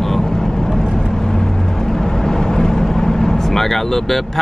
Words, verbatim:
Um, somebody got a little bit of power.